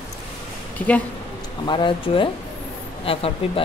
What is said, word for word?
ठीक है, हमारा जो है एफ आर पी